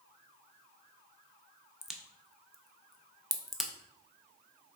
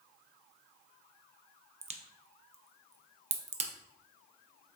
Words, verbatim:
(no speech)